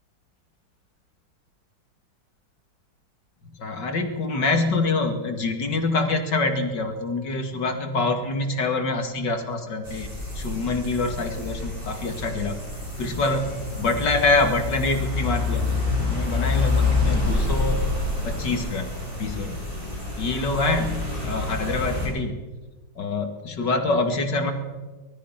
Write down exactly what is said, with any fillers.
अच्छा, अरे को मैच तो देखो, जीटी ने तो काफी अच्छा बैटिंग किया, मतलब उनके शुरुआत में पावरफुल में छह ओवर में अस्सी के आसपास रन थे। शुभमन गिल और साई सुदर्शन काफी अच्छा खेला। फिर उसके बाद बटलर आया, बटलर ने फिफ्टी मार दिया, उन्होंने बनाए लगभग कितने दो सौ पच्चीस रन बीस ओवर। ये लोग आए अ, हैदराबाद की टीम, अ, शुरुआत तो अभिषेक शर्मा